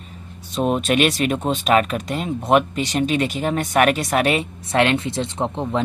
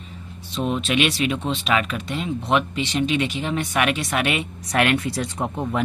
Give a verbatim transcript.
सो so, चलिए इस video को स्टार्ट करते हैं। बहुत पेशेंटली देखिएगा, मैं सारे के सारे साइलेंट फीचर्स को आपको वन